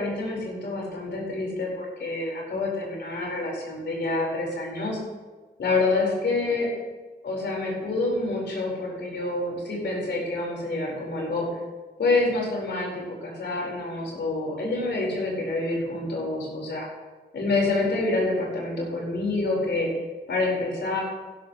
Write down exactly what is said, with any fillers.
Realmente me siento bastante triste porque acabo de terminar una relación de ya tres años. La verdad es que, o sea, me pudo mucho porque yo sí pensé que íbamos a llegar como algo, pues, más formal, tipo casarnos, o él ya me había dicho que quería vivir juntos, o sea, él me decía: "Vente a vivir al departamento conmigo", que para empezar.